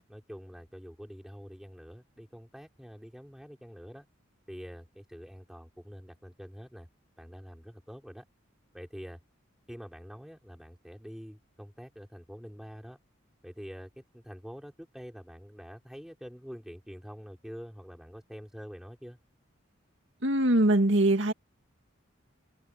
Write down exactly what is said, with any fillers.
Nói chung là cho dù có đi đâu đi chăng nữa, đi công tác hay là đi khám phá đi chăng nữa đó, thì, à, cái sự an toàn cũng nên đặt lên trên hết nè, bạn đã làm rất là tốt rồi đó. Vậy thì, à, khi mà bạn nói á là bạn sẽ đi công tác ở thành phố Ninh Ba đó, vậy thì, à, cái thành phố đó trước đây là bạn đã thấy ở trên phương tiện truyền thông nào chưa? Hoặc là bạn có xem sơ về nó chưa? Ừm, mình thì thấy